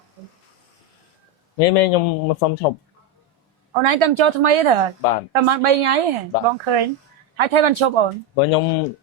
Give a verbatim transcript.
mẹ mẹ nhung một xong chụp hôm nay tâm cho thay mấy thế bà tầm ăn bay nháy bong khơi hãy thấy bạn chụp ổn bởi nhung